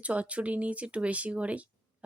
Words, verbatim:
চচ্চড়ি নিয়েছি একটু বেশি করেই।